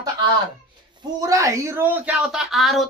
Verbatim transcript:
Are, पूरा hero क्या होता है? आर होता